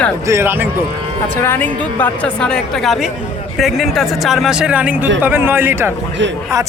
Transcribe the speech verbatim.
জি running দুধ। আচ্ছা running দুধ বাচ্চা ছাড়া একটা গাভী প্রেগনেন্ট আছে চার মাসের রানিং দুধ পাবেন নয় লিটার। আচ্ছা